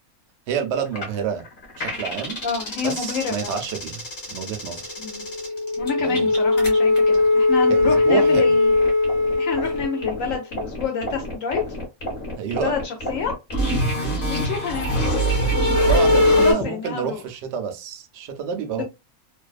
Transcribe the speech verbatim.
هي البلد مبهرة بشكل عام، اه هي بس مبهرة ما فعلا. يتعشى فيها من وجهة نظري. وانا كمان بصراحة انا شايفة كده، احنا هنروح اسبوع نعمل حلو. ال... احنا هنروح نعمل للبلد في الاسبوع ده تست درايف، ايوه. بلد شخصية، ونشوف هنعمل ايه. طبعا ده خلاص كده يعني ممكن نروح في هنروح. الشتاء، بس الشتاء ده بيبقى